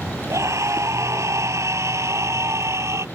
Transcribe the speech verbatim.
(no speech)